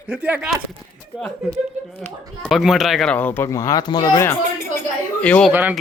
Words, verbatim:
પગમાં ટ્રાય કરાવો, પગમાં હાથમાં તો ભણ્યા એવો કરંટ